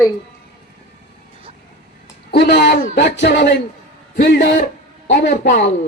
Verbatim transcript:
Kunal bat চালালেন fielder Amar Pal.